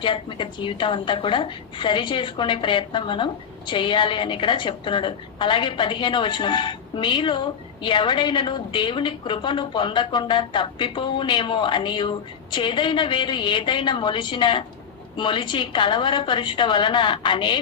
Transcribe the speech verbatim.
ఆధ్యాత్మిక జీవితం అంతా కూడా సరి చేసుకునే ప్రయత్నం మనం చెయ్యాలి అని ఇక్కడ చెప్తున్నాడు. అలాగే పదిహేనో వచనం, మీలో ఎవడైనను దేవుని కృపను పొందకుండా తప్పిపోవునేమో అనియు చేదైన వేరు ఏదైనా మొలిచిన మొలిచి కలవరపరుచుట వలన అనేక